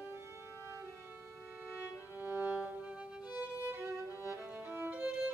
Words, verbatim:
(no speech)